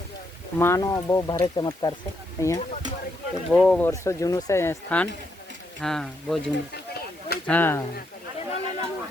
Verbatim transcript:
માનો બહુ ભારે ચમત્કાર છે અહીંયા, બહુ વર્ષો જૂનું છે સ્થાન. હા બહુ જૂનું. હા